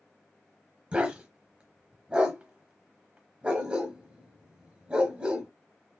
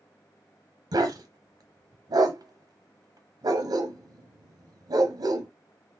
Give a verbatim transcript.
(no speech)